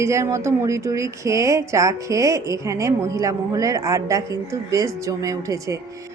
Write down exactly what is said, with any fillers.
যার মতো মুড়ি টুড়ি খেয়ে চা খেয়ে এখানে মহিলা মহলের আড্ডা কিন্তু বেশ জমে উঠেছে।